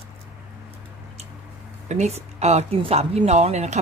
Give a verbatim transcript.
วันนี้เอ่อกินสามพี่น้องเลยนะคะ